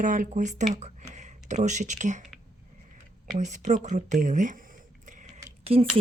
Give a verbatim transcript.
спіральку ось так трошечки ось прокрутили. В кінці